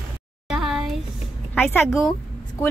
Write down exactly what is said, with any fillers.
Guys. Hi Sagu.